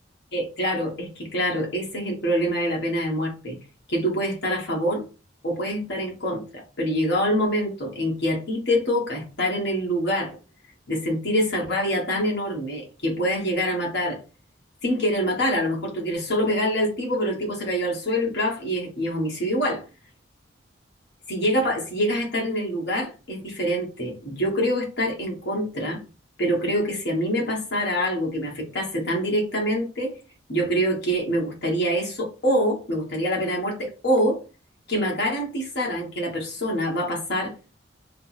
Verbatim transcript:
Eh, claro, es que claro, ese es el problema de la pena de muerte, que tú puedes estar a favor o puedes estar en contra, pero llegado el momento en que a ti te toca estar en el lugar de sentir esa rabia tan enorme que puedas llegar a matar sin querer matar, a lo mejor tú quieres solo pegarle al tipo, pero el tipo se cayó al suelo y, plaf, y, es, y es homicidio igual. Si, llega, pa- si llegas a estar en el lugar es diferente. Yo creo estar en contra, pero creo que si a mí me pasara algo que me afectase tan directamente, yo creo que me gustaría eso o me gustaría la pena de muerte o que me garantizaran que la persona va a pasar